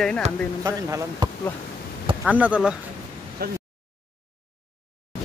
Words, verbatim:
हैन हान्दै हुनुहुन्छ ल हान्न त ल